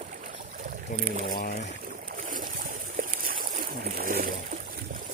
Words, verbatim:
Don't even know why. Unbelievable.